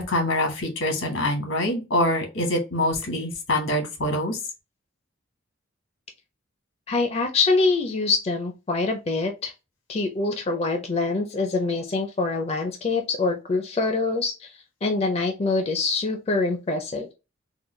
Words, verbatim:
camera features on Android, or is it mostly standard photos? I actually use them quite a bit. The ultra wide lens is amazing for landscapes or group photos, and the night mode is super impressive.